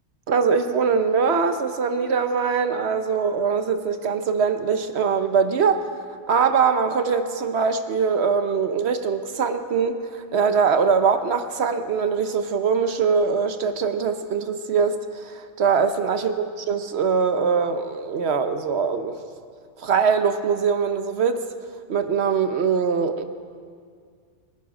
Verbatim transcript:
Also ich wohne in Mörs, das ist am Niederrhein, also äh, ist jetzt nicht ganz so ländlich äh, wie bei dir. Aber man konnte jetzt zum Beispiel ähm, Richtung Xanten äh, da, oder überhaupt nach Xanten, wenn du dich so für römische äh, Städte inter- interessierst, da ist ein archäologisches, äh, äh, ja, so Freiluftmuseum, wenn du so willst, mit einem